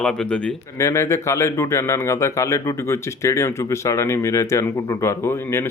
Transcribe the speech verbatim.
చాలా పెద్దది. నేనైతే కాలేజ్ డ్యూటీ అన్నాను కదా, కాలేజ్ డ్యూటీకి వచ్చి స్టేడియం చూపిస్తాడని మీరైతే అనుకుంటుంటారు. నేను